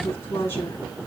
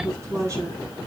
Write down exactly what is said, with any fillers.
explosion